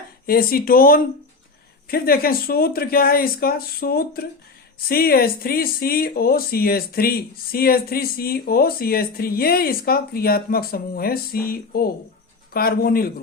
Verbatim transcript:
Acetone. फिर देखें सूत्र क्या है इसका, सूत्र सी एच थ्री सी ओ C H three, C H three C ओ सी एच थ्री, ये इसका क्रियात्मक समूह है सी ओ, कार्बोनिल ग्रुप।